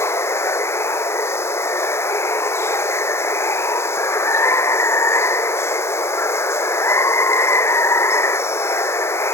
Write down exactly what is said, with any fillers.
(no speech)